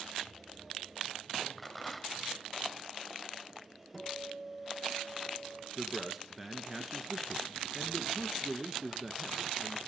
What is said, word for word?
The breast fan catches the tube, and the tooth releases the head and